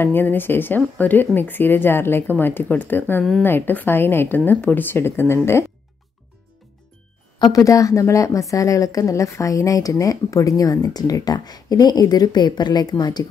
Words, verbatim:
കളഞ്ഞതിന് ശേഷം ഒരു മിക്സിയുടെ ജാറിലേക്ക് മാറ്റി കൊടുത്ത് നന്നായിട്ട് ഫൈനായിട്ടൊന്ന് പൊടിച്ചെടുക്കുന്നുണ്ട്. അപ്പോൾ ഇതാ നമ്മളെ മസാലകളൊക്കെ നല്ല ഫൈനായിട്ട് തന്നെ പൊടിഞ്ഞു വന്നിട്ടുണ്ട് കേട്ടോ. ഇനി ഇതൊരു പേപ്പറിലേക്ക് മാറ്റി